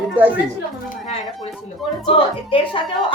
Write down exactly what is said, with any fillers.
হ্যাঁ এটা পড়েছিল। এর সাথেও